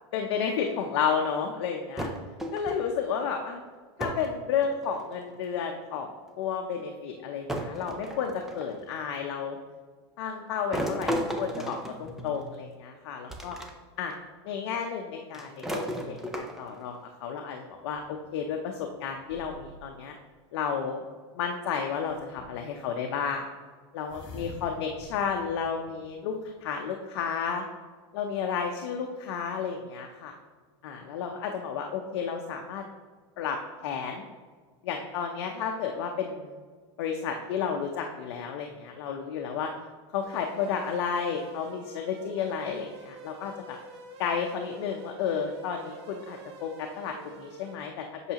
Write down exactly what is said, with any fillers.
เป็นเบเนฟิตของเราเนาะอะไรอย่างเงี้ยก็เลยรู้สึกว่าแบบอะถ้าเป็นเรื่องของเงินเดือนของพวกเบเนฟิตอะไรอย่างเงี้ยเราไม่ควรจะเขินอายเราตั้งเป้าไว้เท่าไรก็ควรจะบอกเขาตรงๆอะไรอย่างเงี้ยค่ะแล้วก็อะในแง่หนึ่งในการ negotiate ในการต่อรองกับเขาเราอาจจะบอกว่าโอเคด้วยประสบการณ์ที่เรามีตอนเนี้ยเรามั่นใจว่าเราจะทำอะไรให้เขาได้บ้างเรามีคอนเน็กชันเรามีลูกฐานลูกค้าเรามีรายชื่อลูกค้าอะไรอย่างเงี้ยค่ะ อ่าแล้วเราก็อาจจะบอกว่าโอเคเราสามารถปรับแผนอย่างตอนเนี้ยถ้าเกิดว่าเป็นบริษัทที่เรารู้จักอยู่แล้วอะไรเงี้ยเรารู้อยู่แล้วว่าเขาขาย Product อะไรเขามี strategy อะไรอะไรเงี้ยเราก็อาจจะแบบไกด์เขานิดหนึ่งว่าเออตอนนี้คุณอาจจะโฟกัสตลาดกลุ่มนี้ใช่ไหมแต่ถ้าเกิด